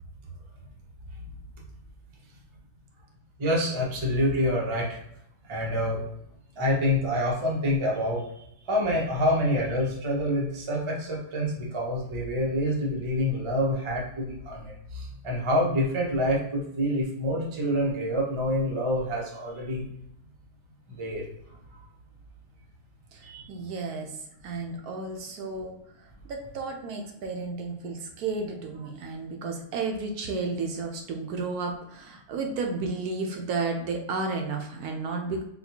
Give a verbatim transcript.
Yes, absolutely, you're right. And uh, I think I often think about how many how many adults struggle with self-acceptance because they were raised believing love had to be earned, and how different life could feel if more children grew up knowing love has already there. Yes, and also the thought makes parenting feel scared to me, and because every child deserves to grow up with the belief that they are enough and not be